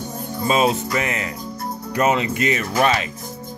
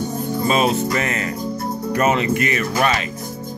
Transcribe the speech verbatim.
Most band, gonna get right.